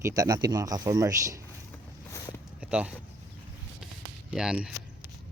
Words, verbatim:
kita natin mga ka-farmers. Ito yan,